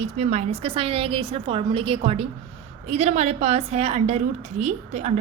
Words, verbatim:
बीच में माइनस का साइन आएगा इस तरह फॉर्मूले के अकॉर्डिंग। इधर हमारे पास है अंडर रूट थ्री, तो अंडर